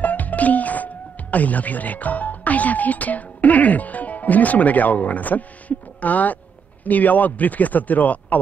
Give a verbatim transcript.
Please. I love you Rekha. I love you to. ನಿನ್ನ ಸುಮ್ಮನೆಗೆ ಯಾವಾಗ ಹೋಗೋಣ ಸರ್? ನೀವು ಯಾವಾಗ ಬ್ರೀಫ್ ಕೇಸ್ ತರ್ತಿರೋ